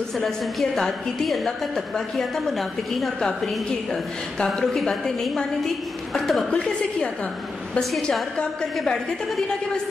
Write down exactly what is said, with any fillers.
सल्लल्लाहु की अतात की थी, अल्लाह का तकवा किया था, मुनाफिकीन और काफरीन की काफरों की बातें नहीं मानी थी और तवक्कुल कैसे किया था। बस ये चार काम करके बैठ गए थे मदीना के बस्ती।